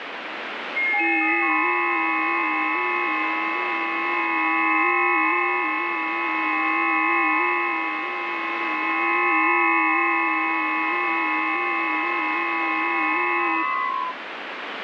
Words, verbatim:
(no speech)